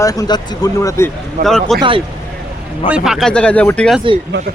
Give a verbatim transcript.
এখন যাচ্ছি ঘূর্ণি উড়াতে, তারপর কোথায় ওই ফাঁকা জায়গায় যাবো, ঠিক আছে?